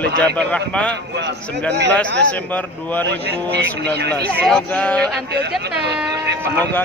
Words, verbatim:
Jabar Rahma sembilan belas Desember dua ribu sembilan belas. Semoga semoga